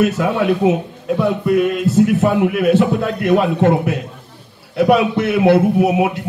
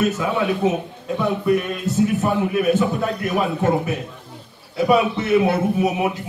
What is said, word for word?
Assalamu alaikum. Ẹ bá ń pe Sílífánù lé rẹ̀ sọ pé dáàdì ẹ̀ wà ní kọ̀rọ̀ bẹ́ẹ̀. Ẹ bá ń pe mọ̀rú mọ̀mọ́dí